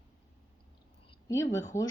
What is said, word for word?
І виходжу